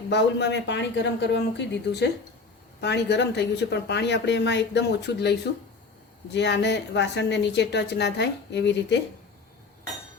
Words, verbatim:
બાઉલમાં મેં પાણી ગરમ કરવા મૂકી દીધું છે. પાણી ગરમ થઈ ગયું છે, પણ પાણી આપણે એમાં એકદમ ઓછું જ લઈશું, જે આને વાસણને નીચે ટચ ના થાય એવી રીતે.